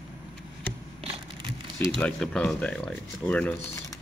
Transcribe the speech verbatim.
See, like the Prana deck, like Uranus,